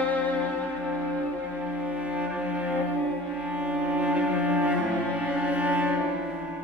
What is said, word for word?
(no speech)